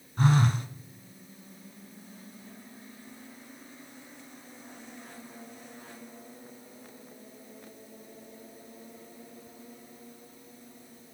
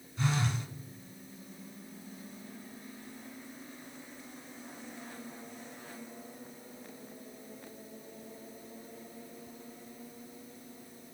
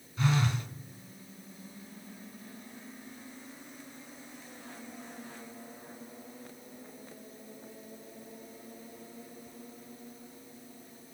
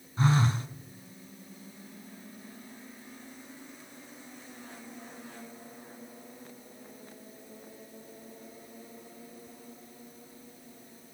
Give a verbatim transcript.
(no speech)